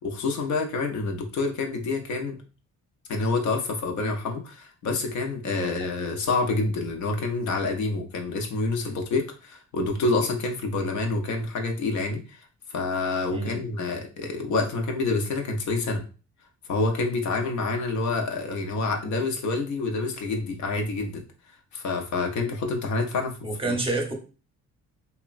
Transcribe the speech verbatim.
وخصوصًا بقى كمان إن الدكتور اللي كان بيدّيها كان يعني هو توفى فربنا يرحمه، بس كان آآ صعب جدًا، لإن هو كان على قديمه، كان اسمه يونس البطريق، والدكتور ده أصلًا كان في البرلمان وكان حاجة تقيلة يعني، ف إمم. وكان آآ وقت ما كان بيدرس لنا كان ثانوي ثانوي، فهو كان بيتعامل معانا اللي هو آه، يعني هو ع دارس لوالدي ودارس لجدي عادي جدًا، ف فكان بيحط امتحانات فعلًا ف وكان في شايفكم